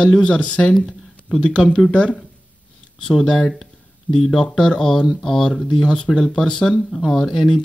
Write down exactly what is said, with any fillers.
values are sent to the computer so that the doctor or, or the hospital person or any